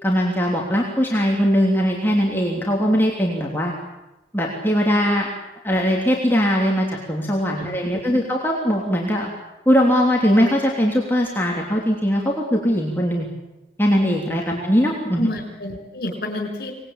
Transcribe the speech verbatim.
กำลังจะบอกรักผู้ชายคนหนึ่ง อะไรแค่นั้นเอง เขาก็ไม่ได้เป็นแบบว่า แบบเทวดา อะไร อะไร เทพธิดาอะไรมาจากสวงสวรรค์ อะไรอย่างเงี้ย ก็คือเขาก็บอกเหมือนกับ คือเรามองว่าถึงแม้เขาจะเป็นซูเปอร์สตาร์ แต่เขาจริง ๆ แล้วเขาก็คือผู้หญิงคนหนึ่ง แค่นั้นเอง อะไรประมาณนี้เนาะ อือฮเหมึ ือนเป็นผู้หญิงคนหนึ่งที่